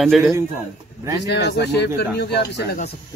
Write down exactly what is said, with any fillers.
Branded है, branded है। शेव करनी हो कि आप इसे लगा सकते हो।